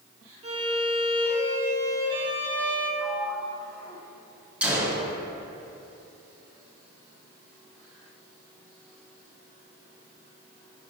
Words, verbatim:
(no speech)